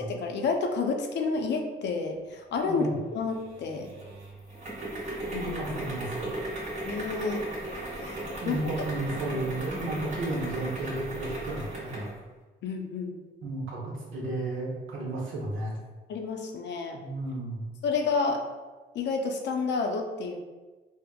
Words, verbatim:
てから意外と家具付きの家ってあるんだなって、うんうん、家具付きで借りますよね。ありますね。うん。それが意外とスタンダードっていう